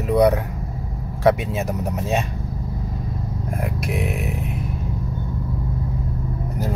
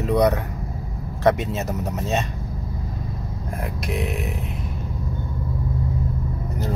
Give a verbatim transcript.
luar kabinnya teman-teman ya. Oke, ini